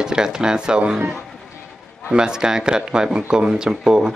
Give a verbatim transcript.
ជ្រះថ្លាសូមนมัสการក្រាបថ្វាយបង្គំចំពោះ